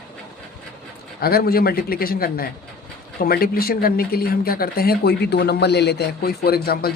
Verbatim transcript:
अगर मुझे मल्टीप्लिकेशन करना है तो मल्टीप्लिकेशन करने के लिए हम क्या करते हैं, कोई भी दो नंबर ले लेते हैं। कोई फॉर एग्जांपल